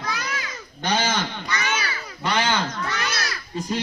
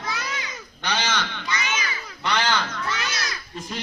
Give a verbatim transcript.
दाया, बाया, इसीलिए